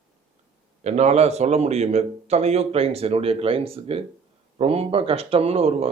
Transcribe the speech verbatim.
என்னால் சொல்ல முடியும். எத்தனையோ கிளைண்ட்ஸ், என்னுடைய கிளைண்ட்ஸுக்கு ரொம்ப கஷ்டம்னு வருவாங்க.